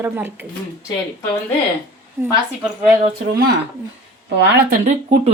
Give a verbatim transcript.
இருக்கு. ம் சரி, இப்போ வந்து பாசிப்பருப்பு வேக வச்சுருவோமா? இப்போ வாழைத்தண்டு கூட்டு